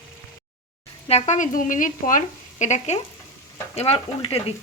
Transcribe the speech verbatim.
দেখো আমি দু মিনিট পর এটাকে এবার উল্টে দিচ্ছি।